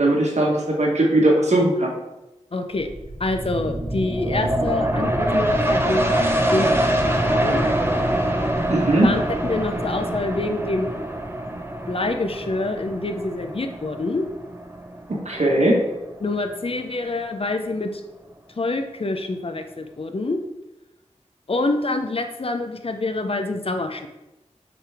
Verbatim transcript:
damit ich dann das Evangelium wieder versuchen kann. Okay, also die erste Antwort mhm. Dann hätten wir noch zur Auswahl wegen dem Bleigeschirr, in dem sie serviert wurden. Okay. Nummer C wäre, weil sie mit Tollkirschen verwechselt wurden. Und dann die letzte Möglichkeit wäre, weil sie sauer schmecken.